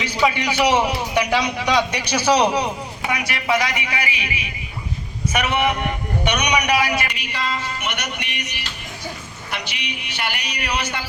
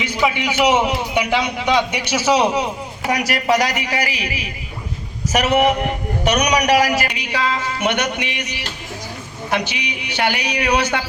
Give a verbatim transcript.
Patil so तंटामुक्त अध्यक्ष so संघाचे पदाधिकारी सर्व तरुण मंडळांचे सेविका मदतनीस आमची शालेय व्यवस्था